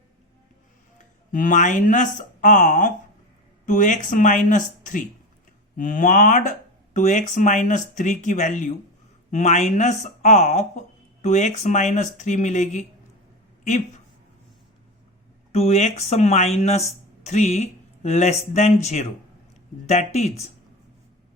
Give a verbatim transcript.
minus of to x minus three, mod to x minus three की value minus of to x minus three मिलेगी if two x minus three less than zero, that is